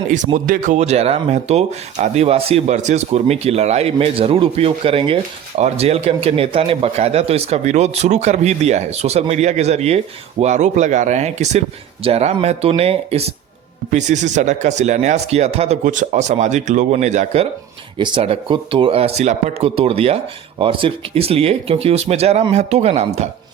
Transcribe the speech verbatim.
इस मुद्दे को वो जयराम महतो आदिवासी वर्सेस कुर्मी की लड़ाई में ज़रूर उपयोग करेंगे और जेएलकेएम के नेता ने बाकायदा तो इसका विरोध शुरू कर भी दिया है। सोशल मीडिया के ज़रिए वो आरोप लगा रहे हैं कि सिर्फ जयराम महतो ने इस पीसीसी सड़क का शिलान्यास किया था तो कुछ असामाजिक लोगों ने जाकर इस सड़क को तोड़ शिलापट को तोड़ दिया और सिर्फ इसलिए क्योंकि उसमें जयराम महतो का नाम था।